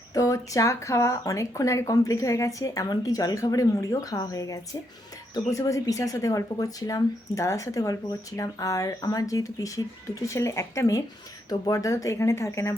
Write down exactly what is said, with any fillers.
তো চা খাওয়া অনেকক্ষণ আগে কমপ্লিট হয়ে গেছে, এমনকি জলখাবারে মুড়িও খাওয়া হয়ে গেছে। তো বসে বসে পিসার সাথে গল্প করছিলাম, দাদার সাথে গল্প করছিলাম। আর আমার যেহেতু পিসির দুটো ছেলে একটা মেয়ে, তো বড়দাদা তো এখানে থাকে না,